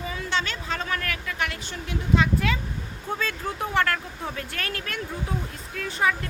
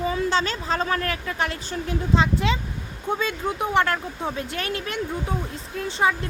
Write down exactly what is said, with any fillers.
কম দামে ভালো মানের একটা কালেকশন কিন্তু থাকছে। খুবই দ্রুত অর্ডার করতে হবে, যেই নেবেন দ্রুত স্ক্রিনশট